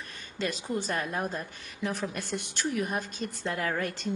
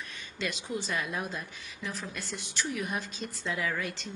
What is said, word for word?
There are schools that allow that. Now from S S two, you have kids that are writing